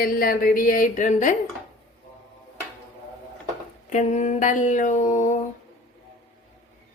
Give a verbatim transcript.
എല്ലാം റെഡി ആയിട്ടുണ്ട്. കണ്ടല്ലോ.